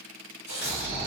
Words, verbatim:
(no speech)